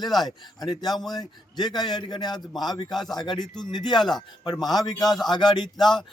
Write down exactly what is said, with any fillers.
आहे आणि त्यामुळे जे काही या ठिकाणी आज महाविकास आघाडीतून निधी आला पण महाविकास आघाडीतला